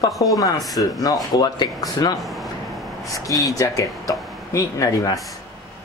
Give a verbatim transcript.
パフォーマンスのゴアテックスのスキージャケットになります。